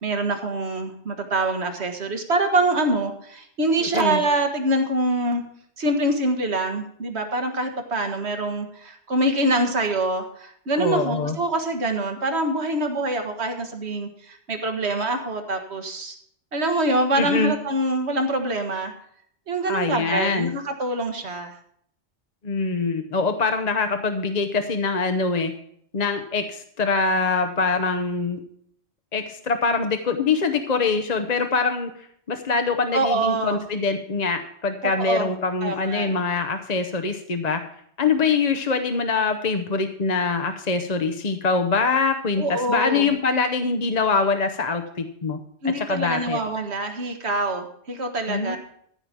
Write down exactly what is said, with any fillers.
meron akong matatawag na accessories para bang ano, hindi siya Mm. tignan kung simpleng-simple lang, 'di ba? Parang kahit papaano merong kumikinang sa'yo, gano'n ako. Gusto Oo. ko kasi gano'n, parang buhay na buhay ako kahit na sabihing may problema ako tapos alam mo 'yun, parang Mm. halatang walang problema. Yung gano'ng bagay, Ayan. nakakatulong siya. Hmm, oo, parang nakakapagbigay kasi ng ano, eh, ng extra parang extra parang deco hindi siya decoration, pero parang mas lalo kang nagiging Oo. confident nga pagka Totoo, meron kang ano, eh, tama. mga accessories, 'di ba? Ano ba yung usually mo na favorite na accessories, hikaw ba, kwintas ba? Ano Oo. yung palaging hindi nawawala sa outfit mo at Hindi saka talaga bakit? nawawala, hikaw. Hikaw talaga. Hmm.